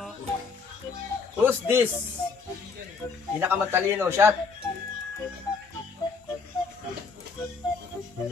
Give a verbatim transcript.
Who's this? Pinakamatalino shot.